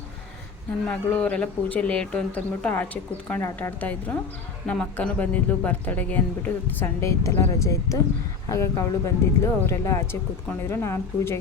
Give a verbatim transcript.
ನನ್ನ ಮಗಳು ಅವರೆಲ್ಲ ಪೂಜೆ ಲೇಟು ಅಂತಂದ್ಬಿಟ್ಟು ಆಚೆ ಕೂತ್ಕೊಂಡು ಆಟ ಆಡ್ತಾಯಿದ್ರು. ನಮ್ಮ ಅಕ್ಕನೂ ಬಂದಿದ್ಲು ಬರ್ತಡೆಗೆ ಅಂದ್ಬಿಟ್ಟು, ಸಂಡೇ ಇತ್ತಲ್ಲ ರಜೆ ಇತ್ತು, ಹಾಗಾಗಿ ಅವಳು ಬಂದಿದ್ಲು. ಅವರೆಲ್ಲ ಆಚೆ ಕೂತ್ಕೊಂಡಿದ್ರು. ನಾನು ಪೂಜೆಗೆ